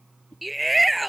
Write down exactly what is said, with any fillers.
Yeah!